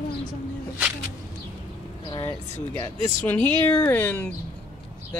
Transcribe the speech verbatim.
Alright, so we got this one here and